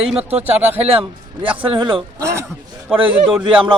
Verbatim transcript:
এইমাত্র চাটা খাইলাম, অ্যাক্সিডেন্ট হলো, পরে দৌড় দিয়ে আমরা